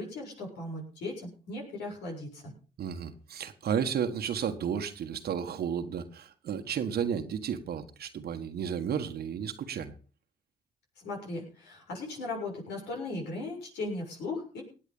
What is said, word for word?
чтобы помочь детям не переохладиться. Мгм. А если начался дождь или стало холодно, э, чем занять детей в палатке, чтобы они не замерзли и не скучали? Смотри, отлично работают настольные игры, чтение вслух и